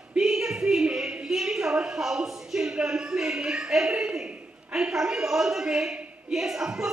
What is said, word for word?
Being a female, leaving our house, children, clinic, everything, and coming all the way, yes, of course.